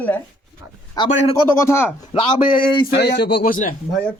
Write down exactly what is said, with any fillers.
আবার এখানে কত কথা রাবে এই সে ভাই